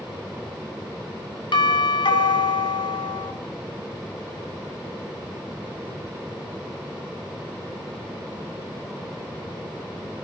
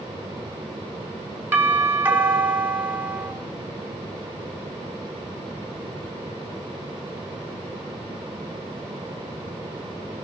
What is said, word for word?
(no speech)